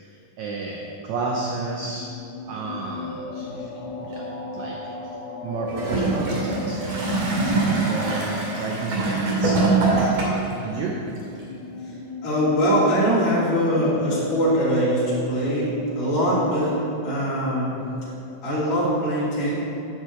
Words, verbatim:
uh, classes and yeah, like more professional things when trying to make it sound. And you? Uh, well, I don't have a, a sport that I used to play a lot, but um, I love playing tennis.